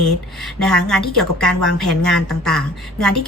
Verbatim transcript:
นะคะงานที่เกี่ยวกับการวางแผนงานต่างๆงานที่